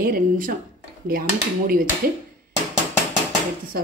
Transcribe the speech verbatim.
ரெண்டு நிமிஷம் இப்படி அமைக்கி மூடி வச்சுட்டு எடுத்து